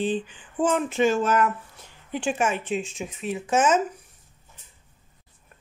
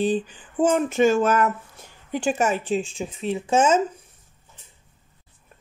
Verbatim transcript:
i łączyła. I czekajcie jeszcze chwilkę.